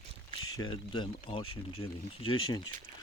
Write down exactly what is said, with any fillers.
siedem, osiem, dziewięć, dziesięć,